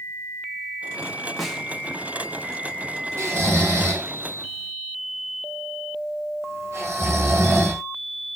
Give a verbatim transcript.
(no speech)